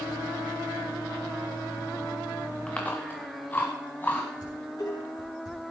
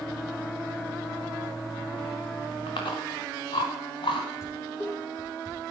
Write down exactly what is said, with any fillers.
(no speech)